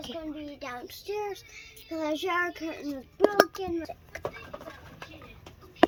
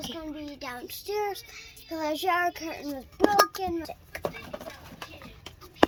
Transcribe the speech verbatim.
It's going to be downstairs because our shower curtain was broken.